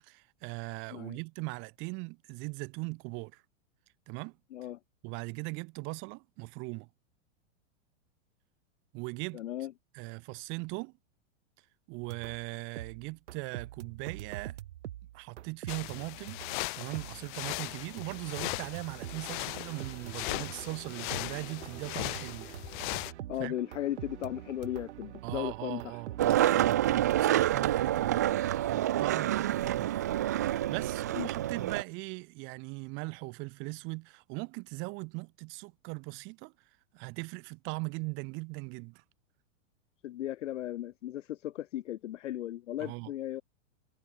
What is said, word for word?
آه تمام. وجبت معلقتين زيت زيتون كبار. تمام. اه. وبعد كده جبت بصلة مفرومة، وجبت تمام. آه فصين توم، وجبت آه كوباية حطيت فيها طماطم. تمام، عصير طماطم كبير، وبرضه زودت عليها معلقتين صلصة كده من برطمانات الصلصة اللي بتعملها دي، بتديها طعم حلو يعني. اه، دي فاهم؟ الحاجه دي بتدي طعم حلو ليها، بتزود اه القوام اه بتاعها. اه بصراحة يعني الطعم بيبقى حلو يعني. بس، وحطيت بقى ايه يعني ملح وفلفل اسود، وممكن تزود نقطة سكر بسيطة، هتفرق في الطعم جدا جدا جدا. تديها كده م- مزازة السكر سيكا، دي بتبقى حلوه دي والله بت- اه يعني